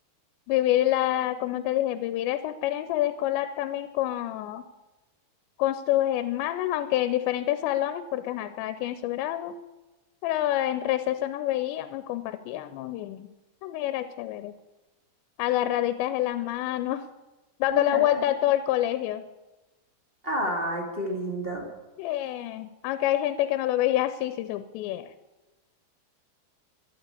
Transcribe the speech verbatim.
Vivir la, como te dije, vivir esa experiencia de escolar también con, con sus hermanas, aunque en diferentes salones, porque ajá, cada quien en su grado, pero en receso nos veíamos y compartíamos y también era chévere. Agarraditas de la mano, dando la vuelta a todo el colegio. Ay, qué lindo. Eh, aunque hay gente que no lo veía así, si supiera.